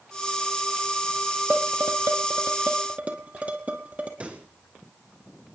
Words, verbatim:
(no speech)